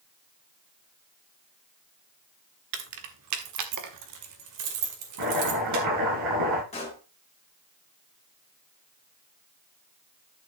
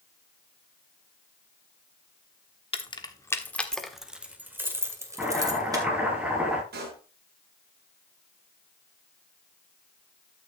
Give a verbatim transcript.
(no speech)